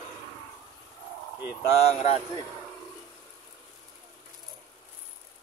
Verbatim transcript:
Kita ngeracik.